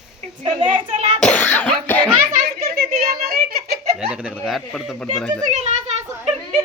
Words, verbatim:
पडत पडत